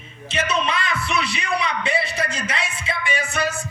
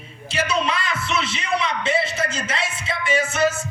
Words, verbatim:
que do mar surgiu uma besta de dez cabeças